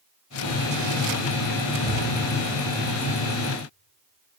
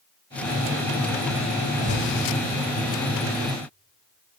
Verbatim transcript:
(no speech)